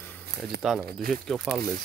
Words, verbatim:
editar não, do jeito que eu falo mesmo.